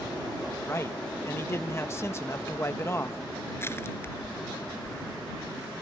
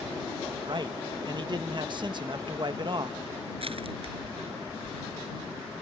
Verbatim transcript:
Right, and he didn't have sense enough to wipe it off.